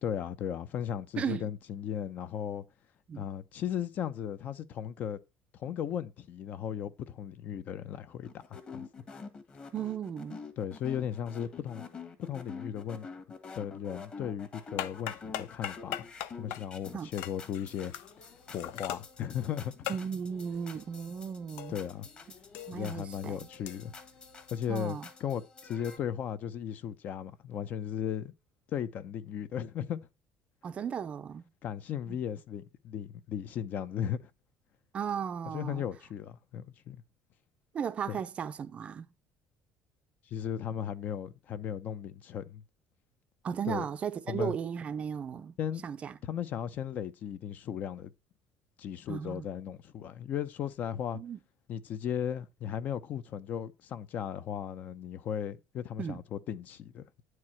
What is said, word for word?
对啊，对啊，分享知识跟经验，然后呃，其实是这样子的，它是同一个同一个问题，然后由不同领域的人来回答，这样子。哦，对，所以有点像是不同不同领域的问的人对于一个问题的看法，他们想要我们切磋出一些火花。嗯哦，对啊，我觉得还蛮有趣的，而且跟我直接对话就是艺术家嘛，完全就是对等领域的。哦，真的哦。感性 V S 理理理性这样子。哦，我觉得很有趣啦，很有趣。那个 podcast 叫什么啊？其实他们还没有还没有弄名称。哦，真的哦，所以只是录音还没有上架。他们想要先累积一定数量的集数之后再弄出来，因为说实在话，嗯、你直接你还没有库存就上架的话呢，你会因为他们想要做定期的，